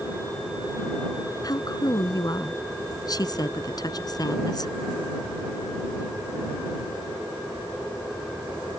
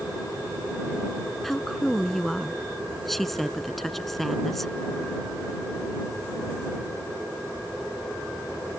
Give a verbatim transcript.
"How cruel you are," she said with a touch of sadness.